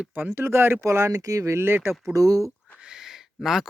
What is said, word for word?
పంతులు గారి పొలానికి వెళ్ళేటప్పుడు నాకు